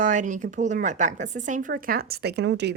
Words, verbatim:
and you can pull them right back. That's the same for a cat. They can all do